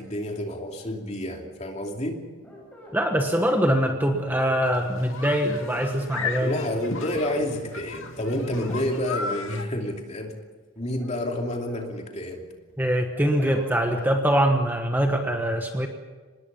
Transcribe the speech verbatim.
الدنيا تبقى مبسوط بيه يعني، فاهم قصدي؟ لا بس برضه لما بتبقى متضايق تبقى عايز تسمع اغاني. لا انا متضايق بقى عايز اكتئاب. طب انت متضايق بقى الاكتئاب مين بقى رقم واحد عندك في الاكتئاب؟ الكينج بتاع الاكتئاب طبعا ملك، آه، اسمه ايه؟